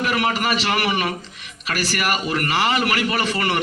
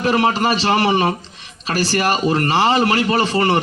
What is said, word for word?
மட்டும் தான் ஜெபம் பண்ணோம். கடைசியாக ஒரு நாலு மணி போல் ஃபோன் வருது.